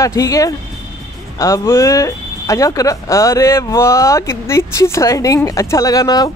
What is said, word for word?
ठीक है अब आजा करो। अरे वाह कितनी अच्छी स्लाइडिंग, अच्छा लगा ना।